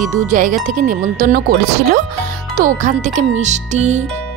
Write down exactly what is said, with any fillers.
দু জায়গা থেকে নেমন্তন্ন করেছিল, তো ওখান থেকে মিষ্টি